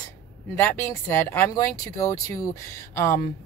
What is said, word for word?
that being said, I'm going to go to um,